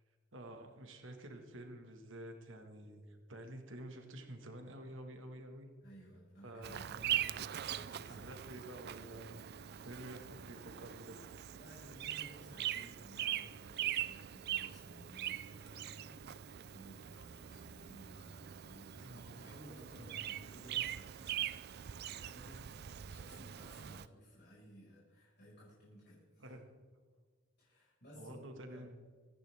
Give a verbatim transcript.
اه مش فاكر الفيلم بالذات يعني، بقالي تقريبا ما شفتوش من زمان قوي قوي قوي قوي. ايوه فاهم. فكان احداثه ايه بقى ولا ايه اللي بيحصل فيه؟ فكرني كده. لا الفيلم اصلا جميل يعني، بيتكلم اصلا عن عن تطور التكنولوجيا بشكل بسيط اصلا او في اي اي كرتون كده. هو بس برضه و... تقريبا